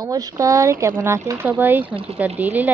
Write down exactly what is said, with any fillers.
নমস্কার, কেমন আছেন সবাই? সঞ্চিতার ডেইলি